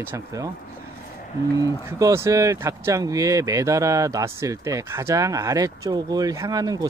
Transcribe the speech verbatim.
괜찮고요. 음, 그것을 닭장 위에 매달아 놨을 때 가장 아래쪽을 향하는 곳